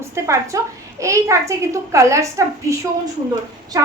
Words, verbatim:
বুঝতে পারছো। এই থাকছে কিন্তু কালার্সটা ভীষণ সুন্দর।